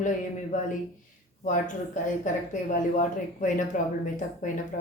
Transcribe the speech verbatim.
లో ఏమి ఇవ్వాలి, వాటర్ కరెక్ట్గా ఇవ్వాలి, వాటర్ ఎక్కువైనా ప్రాబ్లమే, తక్కువైనా ప్రాబ్లమే.